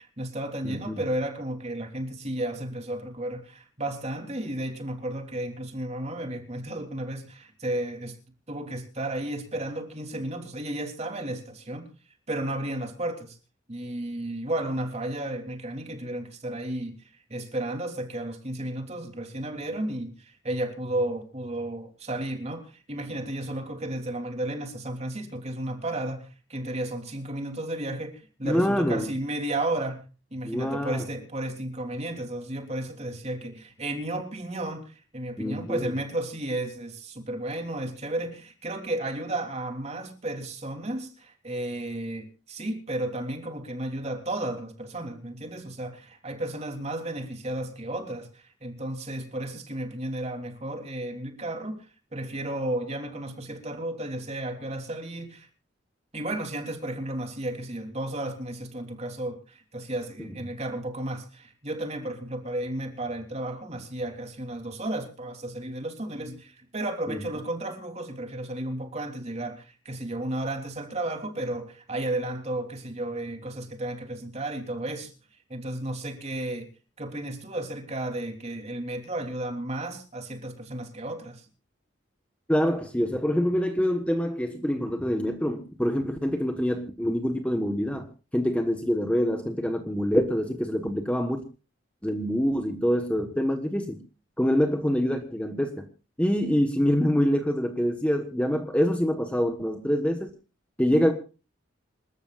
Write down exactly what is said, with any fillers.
no estaba tan lleno, Ujú. pero era como que la gente sí ya se empezó a preocupar bastante y de hecho me acuerdo que incluso mi mamá me había comentado que una vez se es- tuvo que estar ahí esperando quince minutos. Ella ya estaba en la estación, pero no abrían las puertas. Y igual una falla mecánica y tuvieron que estar ahí esperando hasta que a los quince minutos recién abrieron y ella pudo, pudo salir, ¿no? Imagínate, yo solo coge desde la Magdalena hasta San Francisco, que es una parada, que en teoría son cinco minutos de viaje, le resultó casi Claro, media hora, imagínate, por este, wow. por este inconveniente. Entonces yo por eso te decía que, en mi opinión, en mi opinión, pues el Ujú. metro sí es es súper bueno, es chévere. Creo que ayuda a más personas, eh, sí, pero también como que no ayuda a todas las personas, ¿me entiendes? O sea, hay personas más beneficiadas que otras. Entonces, por eso es que mi opinión era mejor eh, en el carro. Prefiero, ya me conozco ciertas rutas, ya sé a qué hora salir, y bueno, si antes, por ejemplo, me hacía, qué sé yo, dos horas, como dices tú en tu caso, te hacías eh, en el carro un poco más. Yo también, por ejemplo, para irme para el trabajo, me hacía casi unas dos horas pa- hasta salir de los túneles, pero aprovecho los Ujú. contraflujos y prefiero salir un poco antes, llegar, qué sé yo, una hora antes al trabajo, pero ahí adelanto, qué sé yo, eh, cosas que tengan que presentar y todo eso. Entonces, no sé qué, qué opinas tú acerca de que el metro ayuda más a ciertas personas que a otras. Claro que sí, o sea, por ejemplo, mira, hay que ver un tema que es súper importante en el metro. Por ejemplo, gente que no tenía ningún tipo de movilidad, gente que anda en silla de ruedas, gente que anda con muletas, así que se le complicaba mucho en bus y todo eso, temas difíciles. Con el metro fue una ayuda gigantesca. Y, y sin irme muy lejos de lo que decías, ya me ha- eso sí me ha pasado unas tres veces, que llega